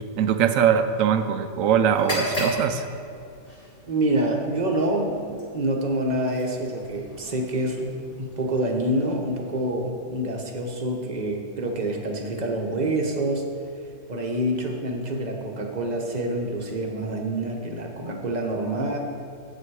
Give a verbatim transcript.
¿En tu casa toman Coca-Cola o gaseosas? Mira, yo no, no tomo nada de eso porque sé que es un poco dañino, un poco gaseoso, que creo que descalcifica los huesos. Por ahí he dicho, me han dicho que la Coca-Cola cero inclusive es más dañina que la Coca-Cola normal.